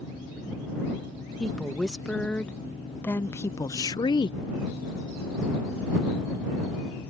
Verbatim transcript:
People whispered, then people shrieked.